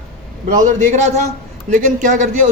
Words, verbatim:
browser देख रहा था लेकिन क्या कर दिया